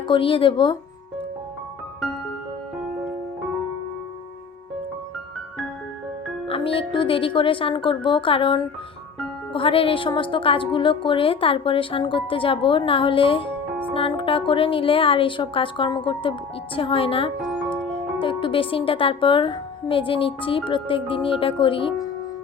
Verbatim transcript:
করিয়ে দেব। আমি একটু দেরি করে স্নান করব, কারণ ঘরের এই সমস্ত কাজগুলো করে তারপরে স্নান করতে যাব, না হলে স্নানটা করে নিলে আর এইসব কাজকর্ম করতে ইচ্ছে হয় না। তো একটু বেসিনটা তারপর মেজে নিচ্ছি, প্রত্যেক দিনই এটা করি।